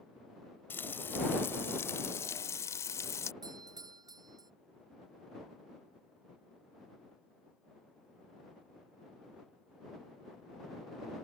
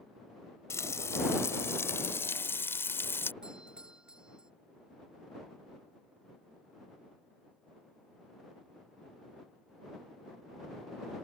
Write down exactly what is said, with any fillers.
(no speech)